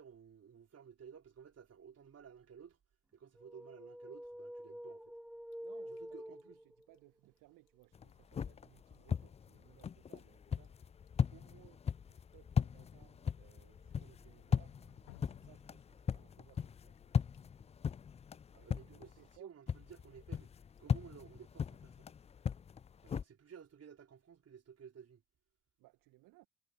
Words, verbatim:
on, on ferme le territoire parce qu'en fait ça va faire autant de mal à l'un qu'à l'autre. Et quand ça fait autant de mal à l'un qu'à l'autre, bah tu gagnes pas en fait. Non, surtout que en plus. Je te dis pas de, de fermer, tu vois. Je si on est en train de dire qu'on est faible, comment on, on les prend en face? C'est plus cher de stocker d'attaques en France que de les stocker aux États-Unis. Bah tu les menaces.